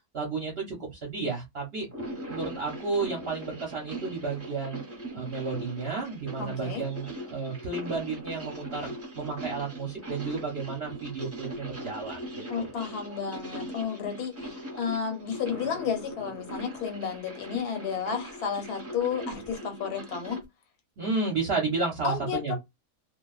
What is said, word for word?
Lagunya itu cukup sedih ya, tapi menurut aku yang paling berkesan itu di bagian, eee, melodinya, di mana Oke. bagian, eee, Clean Bandit-nya yang memutar memakai alat musik dan juga bagaimana video klipnya berjalan, Oh, gitu. paham banget. Oh, berarti, eee, bisa dibilang nggak sih kalau misalnya Clean Bandit ini adalah salah satu artis favorit kamu? Mmm, bisa dibilang salah Oh, gitu. satunya.